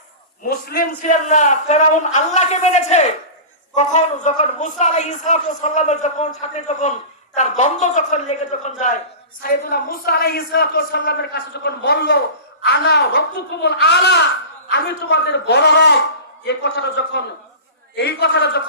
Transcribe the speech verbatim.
মুসলিম ছিলেন না, ফেরাউন আল্লাহকে মেনেছে। কখন যখন মুসা আলাইহিস সালামের যখন সাথে যখন তার দ্বন্দ্ব যখন লেগে যখন যায়, সাইয়েদুনা মুসা আলাইহিস সালামের কাছে যখন বলল আনা রব্বুকুমুল আলা, আমি তোমাদের বড় রব, এই কথাটা যখন এই কথাটা যখন